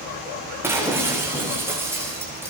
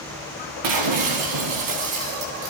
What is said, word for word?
(no speech)